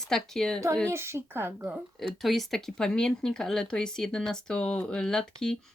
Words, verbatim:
takie... To nie Chicago. To jest taki pamiętnik, ale to jest jedenastolatki